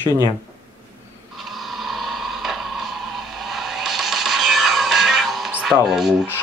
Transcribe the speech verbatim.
Ощущение. Стало лучше.